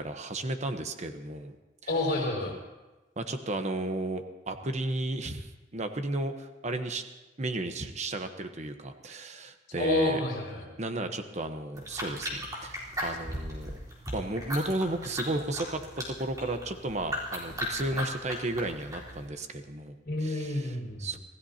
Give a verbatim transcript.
から始めたんですけれども、あ、はいはいはい。まあ、ちょっとあのアプリにアプリのあれにしメニューにし従ってるというか、ああ、はいはいで、はい。なんならちょっとあの、そうですね、あの、まあ、も、もともと僕すごい細かったところから、ちょっとまあ、あの、普通の人体型ぐらいにはなったんですけれども、うーん。そ